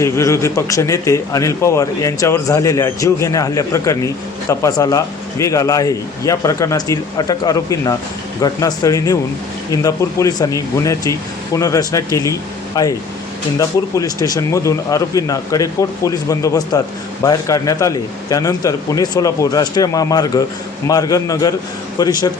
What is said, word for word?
विरोधी पक्षनेते अनिल पवार यांच्यावर झालेल्या जीवघेण्या हल्ल्याप्रकरणी तपासाला वेग आला आहे। या प्रकरणातील अटक आरोपींना घटनास्थळी नेऊन इंदापूर पोलिसांनी गुन्ह्याची पुनर्रचना केली आहे। इंदापूर पोलीस स्टेशनमधून आरोपींना कडेकोट पोलीस बंदोबस्तात बाहेर काढण्यात आले। त्यानंतर पुणे सोलापूर राष्ट्रीय महामार्ग मार्ग नगर परिषद